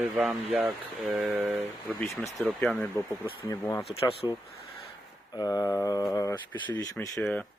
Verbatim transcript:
Wam jak e, robiliśmy styropiany, bo po prostu nie było na to czasu. E, śpieszyliśmy się